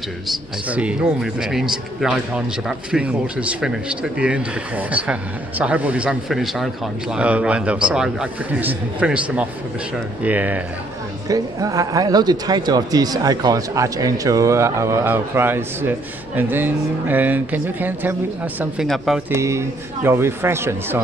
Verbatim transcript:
I so see. Normally this yeah. means the icons are about three mm. quarters finished at the end of the course. So I have all these unfinished icons lying oh, around. Wonderful. So I, I quickly finish them off for the show. Yeah. Okay. I, I love the title of these icons, Archangel, uh, our, our Christ. Uh, and then uh, can you can tell me something about the your reflections on